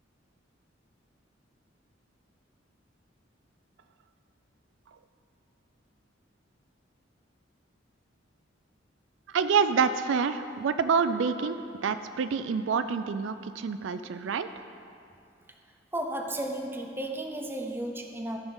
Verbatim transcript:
I guess that's fair. What about baking? That's pretty important in your kitchen culture, right? Oh, absolutely. Baking is a huge in our